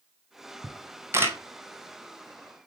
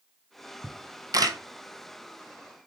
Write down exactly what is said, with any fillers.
(no speech)